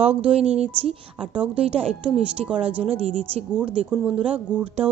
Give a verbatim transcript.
টক দই নিয়ে নিচ্ছি আর টক দইটা একটু মিষ্টি করার জন্য দিয়ে দিচ্ছি গুড়। দেখুন বন্ধুরা গুড়টাও